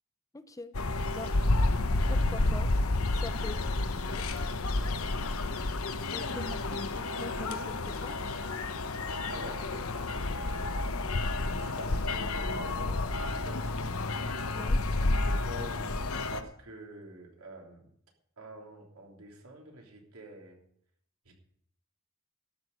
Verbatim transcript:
OK. Bah, pourquoi pas? Ça peut être une idée. Et comment toi, tu avais cette question? Oui. Euh, parce que euh, en, en décembre, j'étais